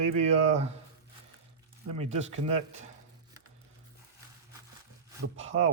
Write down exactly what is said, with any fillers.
Maybe uh, let me disconnect the power.